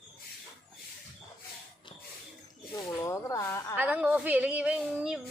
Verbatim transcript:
അതങ്ങ് ഓഫ് ചെയ്യില്ലെങ്കിൽ ഇവ ഇനി